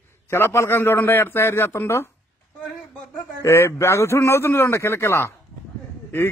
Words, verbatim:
చిలపలకని చూడండి ఎట్లా తయారు చేస్తుండో. బాగా చూడు నవ్వుతుండ చూడండి కిలకిలా.